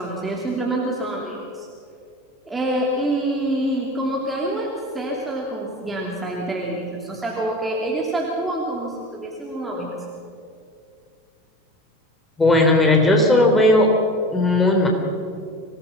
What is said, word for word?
ellos simplemente son amigos. Eh, y como que hay un exceso de confianza entre ellos, o sea, como que ellos actúan como si tuviesen un abrazo. Bueno, mira, yo solo veo muy mal.